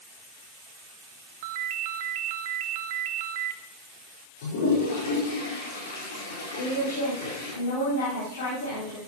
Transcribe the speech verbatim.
Leadership, no one that has tried to enter